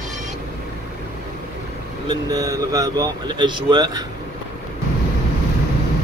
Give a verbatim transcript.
من الغابة، الأجواء